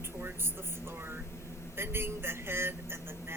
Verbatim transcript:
towards the floor, bending the head and the neck.